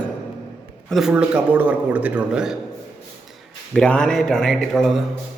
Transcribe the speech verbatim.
അത് full cupboard work കൊടുത്തിട്ടുണ്ട്. ഗ്രാനൈറ്റാണ് ഇട്ടിട്ടുള്ളത്.